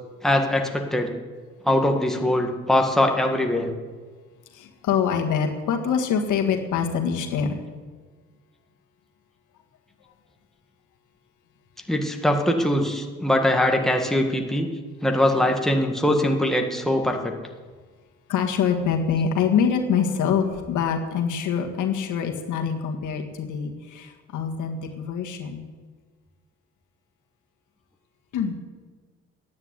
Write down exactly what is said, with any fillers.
as expected. Out of this world, pasta everywhere. Oh, I bet. What was your favorite pasta dish there? It's tough to choose, but I had a Casio E P P that was life changing, so simple yet so perfect. Cashew e pepe. I made it myself, but I'm sure I'm sure it's nothing compared to the authentic version.